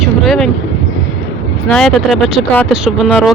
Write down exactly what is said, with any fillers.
тисячу гривень. Знаєте, треба чекати, щоб вона